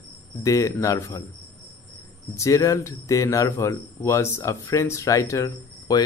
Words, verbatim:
de Nerval. Gerald de Nerval was a French writer, poet,